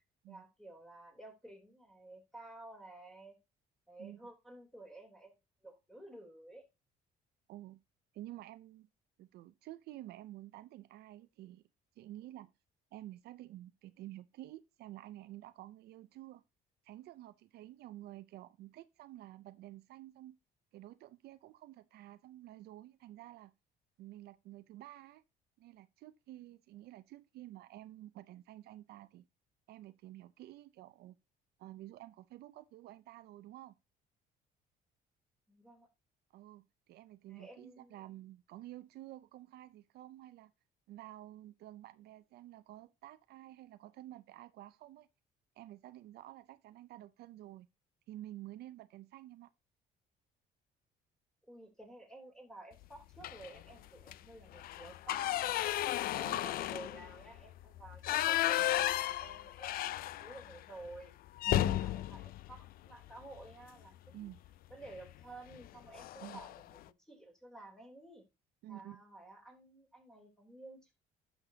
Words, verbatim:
là kiểu là đeo kính này, cao này, Ừ. đấy, hơn tuổi em, mà em kiểu đứa đứa ấy. Ồ, thế nhưng mà em từ từ trước khi mà em muốn tán tỉnh ai ấy, thì chị nghĩ là em phải xác định, phải tìm hiểu kỹ xem là anh này anh đã có người yêu chưa. Tránh trường hợp chị thấy nhiều người kiểu thích xong là bật đèn xanh, xong cái đối tượng kia cũng không thật thà, xong nói dối thành ra là mình là người thứ ba ấy. Nên là trước khi chị nghĩ là trước khi mà em bật đèn xanh cho anh ta thì em phải tìm hiểu kỹ kiểu ờ, ví dụ em có Facebook các thứ của anh ta rồi đúng không? Vâng ạ. Ừ, thì em phải tìm Đấy, hiểu em kỹ xem là có người yêu chưa, có công khai gì không, hay là vào tường bạn bè xem là có tác ai hay là có thân mật với ai quá không ấy. Em phải xác định rõ là chắc chắn anh ta độc thân rồi thì mình mới nên bật đèn xanh em ạ. ui cái này là em em vào em stalk trước rồi, em em kiểu em hơi là một đứa stalk rồi nào nhá, em không vào trong em em biết rồi, em vào em stalk mạng xã hội nha, là cái Ừ, vấn đề độc thân, xong rồi em cũng hỏi một chị ở chỗ làm em ý, ừ, là ừ, hỏi là anh anh này có người yêu chưa,